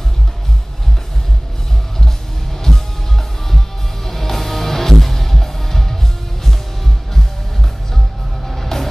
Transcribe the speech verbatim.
(no speech)